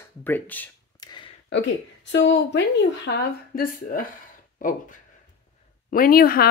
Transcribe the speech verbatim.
bridge. Okay, so when you have this, uh, oh, when you have